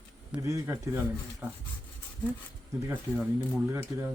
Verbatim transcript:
ഇത് കട്ടി ഇതാണ് കേട്ടോ, ഇത് കട്ടി ഇതാണ്, ഇതിൻ്റെ മുള്ളിൽ കട്ടി